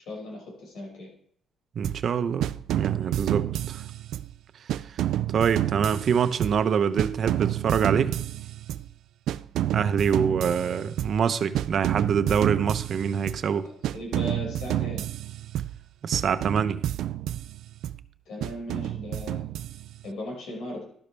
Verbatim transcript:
شاء الله ناخدها السنة الجاية. ان شاء الله يعني هتظبط. طيب تمام. في ماتش النهارده بدل تحب تتفرج عليه؟ اهلي ومصري، ده هيحدد الدوري المصري مين هيكسبه. يبقى الساعة كام؟ الساعة تمانية. تمام ماشي. ده هيبقى ماتش النهارده.